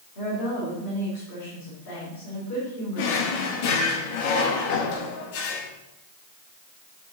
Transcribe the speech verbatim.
Arabella with many expressions of thanks and a good humor.